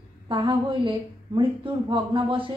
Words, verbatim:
তাহা হইলে মৃত্যুর ভগ্নাবশেষ